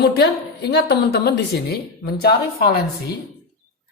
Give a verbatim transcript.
Kemudian ingat teman-teman di sini mencari valensi